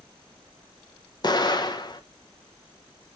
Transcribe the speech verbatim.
(no speech)